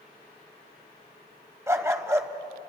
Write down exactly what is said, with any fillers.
(no speech)